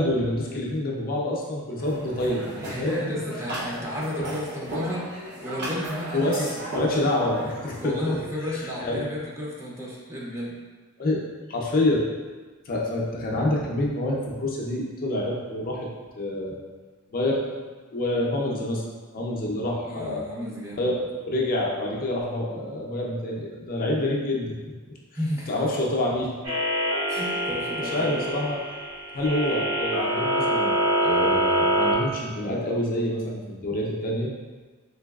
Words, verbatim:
دول البسكليتين جنب بعض اصلا كل سنه وانت طيب. لسه هيتعرض لجوله تمنتاشر ولو كمان بس مالكش دعوه والله مالكش دعوه بجد جوله تمنتاشر بجد حرفيا. فانت كان عندك كميه مواهب في بروسيا دي طلعت وراحت بايرن، وهوملز مثلا هوملز اللي راح رجع بعد كده راح بايرن تاني. ده لعيب غريب جدا ما تعرفش هو طلع مين. مش عارف بصراحه هل هو عندهم مثلا ما عندهمش انتماءات قوي زي مثلا في الدوريات الثانيه